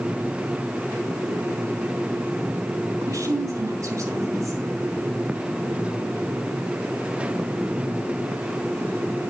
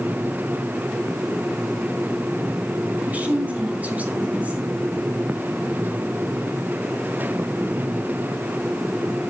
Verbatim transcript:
Questions and answers please.